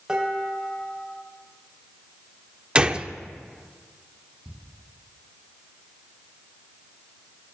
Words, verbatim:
(no speech)